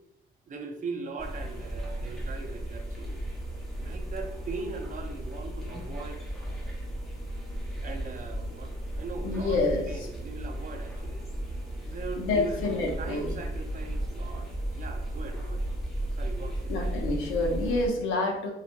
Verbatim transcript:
They will feel lot and uh, they'll cry like that. So like that pain and all you want to avoid, and uh, what- I know lot of pain Yes, we will avoid actually. There there is no time definitely. sacrifice or yeah, go ahead, go ahead. Sorry, go on. Not an issue. Yes, glad to